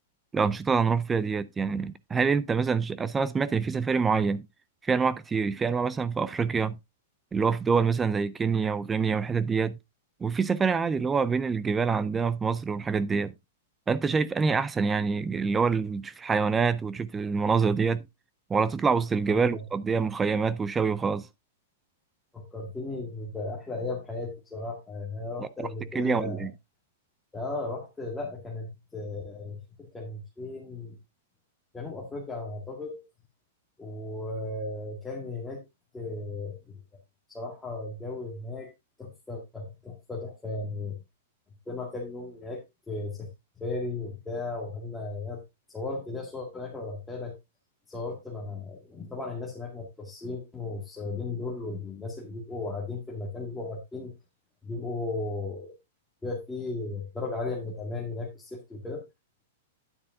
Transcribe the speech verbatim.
الأنشطة اللي هنروح فيها ديت، يعني هل أنت مثلا ش- أصل أنا سمعت إن في سفاري معين، في أنواع كتير، في أنواع مثلا في أفريقيا اللي هو في دول مثلا زي كينيا وغينيا والحتت ديت، وفي سفاري عادي اللي هو بين الجبال عندنا في مصر والحاجات ديت. فأنت شايف أنهي أحسن يعني، اللي هو اللي تشوف الحيوانات وتشوف المناظر ديت، ولا تطلع وسط الجبال وتقضيها مخيمات وشوي وخلاص؟ فكرتني بأحلى أيام حياتي بصراحة. يعني أنا لا، رحت رحت قبل كينيا كده. ولا إيه؟ آه رحت، لأ كانت آه، مش فاكر كان فين، جنوب أفريقيا على ما أعتقد. وكان هناك آه، بصراحة الجو هناك تحفة تحفة تحفة يعني. قضينا كام يوم هناك سفاري وبتاع، وقعدنا هناك، صورت ليا صور هناك ببعتها لك. صورت مع، طبعا الناس هناك مختصين والصيادين دول، والناس اللي بيبقوا قاعدين في المكان بيبقوا عارفين، بيبقوا بيبقى في درجة عالية من الأمان هناك في السيفتي وكده.